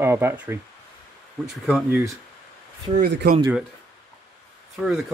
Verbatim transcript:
our battery, which we can't use, through the conduit, through the